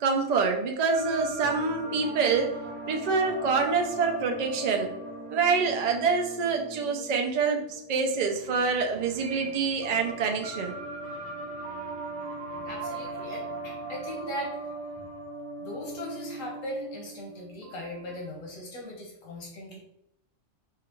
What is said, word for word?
comfort because uh, some people prefer corners for protection while others uh, choose central spaces for visibility and connection. Absolutely. And I think that those choices happen instinctively, guided by the nervous system, which is constantly